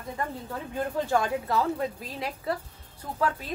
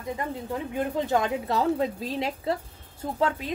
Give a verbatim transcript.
చేద్దాం దీంతో beautiful georgette gown with V neck super piece